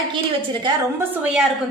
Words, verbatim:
கீரி வச்சிருக்கேன். ரொம்ப சுவையா இருக்கும்.